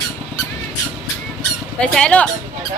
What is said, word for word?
ไปใช้ลูก